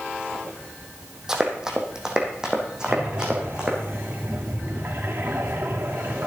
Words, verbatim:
(no speech)